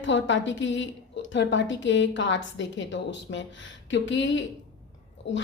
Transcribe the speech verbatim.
third party की third party के cards देखे तो उसमें, क्योंकि